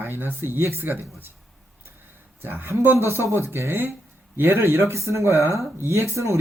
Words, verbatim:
마이너스 이 엑스가 된 거지. 자, 한 번 더 써볼게. 얘를 이렇게 쓰는 거야. 이 엑스는 우리